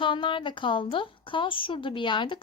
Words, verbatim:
K nerede kaldı? K şurada bir yerde